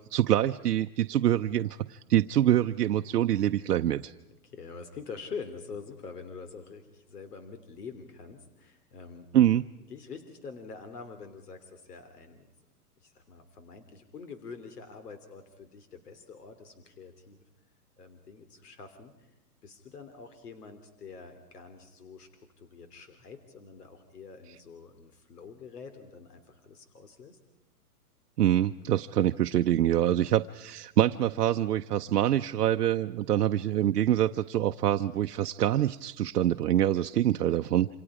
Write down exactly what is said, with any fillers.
zugleich die die zugehörige Inf die zugehörige Emotion, die lebe ich gleich mit. Okay, aber es klingt doch schön. Das ist doch super, wenn du das auch richtig selber mitleben kannst. Ähm, Mhm. Gehe ich richtig dann in der Annahme, wenn du sagst, dass ja ein, ich sage mal, vermeintlich ungewöhnlicher Arbeitsort für dich der beste Ort ist, um kreative, ähm, Dinge zu schaffen. Bist du dann auch jemand, der gar nicht so strukturiert schreibt, sondern da auch eher in so 'n Flow gerät und dann einfach alles rauslässt? Mhm, das kann ich bestätigen, ja. Also, ich habe manchmal Phasen, wo ich fast manisch schreibe und dann habe ich im Gegensatz dazu auch Phasen, wo ich fast gar nichts zustande bringe, also das Gegenteil davon.